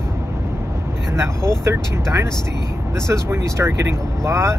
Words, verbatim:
And that whole thirteenth dynasty, this is when you start getting a lot